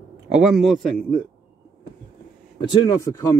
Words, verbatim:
Oh, one more thing. Look, I turned off the comment.